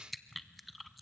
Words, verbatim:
(no speech)